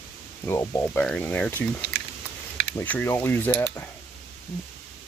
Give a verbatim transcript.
A little ball bearing in there too. Make sure you don't lose that.